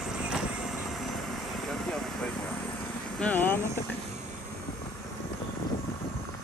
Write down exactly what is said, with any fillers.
No, no tak